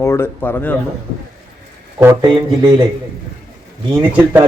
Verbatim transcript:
പറഞ്ഞു തന്നു. കോട്ടയം ജില്ലയിലെ മീനച്ചിൽ